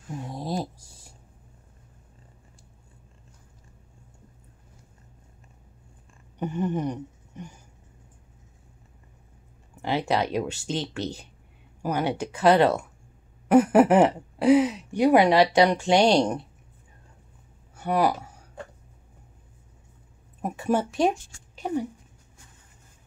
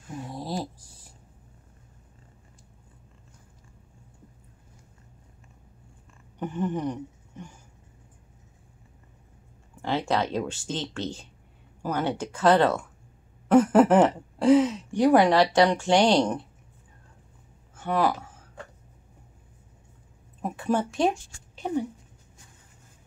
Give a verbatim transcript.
นี่I thought you were sleepy. Wanted to cuddle. You were not done playing. Huh. Oh, come up here. Come on.